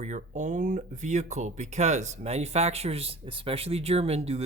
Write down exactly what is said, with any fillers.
for your own vehicle, because manufacturers, especially German, do